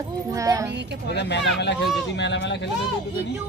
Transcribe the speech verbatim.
মেলা মেলা খেলছে, তুই মেলা মেলা খেলে